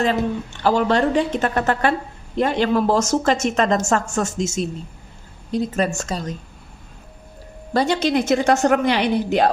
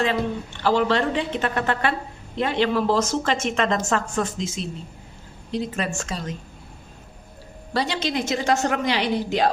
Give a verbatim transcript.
yang awal baru deh kita katakan ya, yang membawa sukacita dan sukses di sini. Ini keren sekali. Banyak ini cerita seremnya ini di